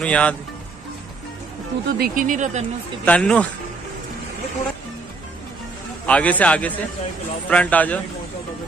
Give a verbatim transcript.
याद तू तो दिख ही नहीं रहा तन्नू तन्नू आगे से आगे से फ्रंट आ जाओ।